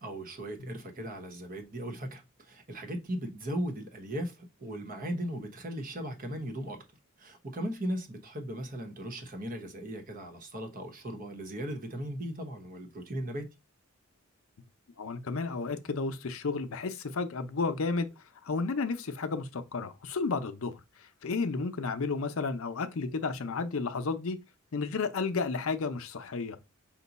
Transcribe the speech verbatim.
أو شوية قرفة كده على الزبادي أو الفاكهة. الحاجات دي بتزود الألياف والمعادن وبتخلي الشبع كمان يدوم أكتر. وكمان في ناس بتحب مثلا ترش خميرة غذائية كده على السلطة أو الشوربة لزيادة فيتامين بي طبعا والبروتين النباتي. هو أنا كمان أوقات كده وسط الشغل باحس فجأة بجوع جامد أو إن أنا نفسي في حاجة مسكرة خصوصًا بعد الضهر، فإيه اللي ممكن أعمله مثلًا أو أكل كده عشان أعدي اللحظات دي من غير ألجأ لحاجة مش صحية؟